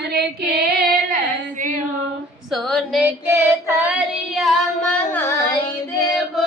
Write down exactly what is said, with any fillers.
खेल सोने के थरिया मंगाई देव